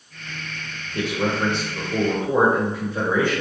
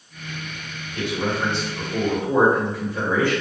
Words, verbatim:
It's referenced before report in the Confederation